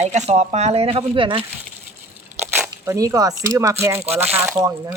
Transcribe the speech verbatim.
ใส่กระสอบมาเลยนะครับเพื่อนๆนะตัวนี้ก็ซื้อมาแพงกว่าราคาทองอีกนะ